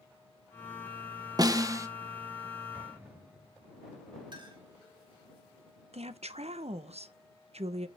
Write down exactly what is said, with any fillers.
They have trowels. Julia,